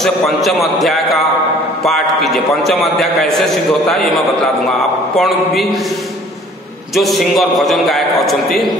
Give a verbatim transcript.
पंचम अध्याय का पाठ कीजिए। पंचम अध्याय कैसे सिद्ध होता है ये मैं बता दूंगा। आप भी जो सिंगर भजन गायक अच्छा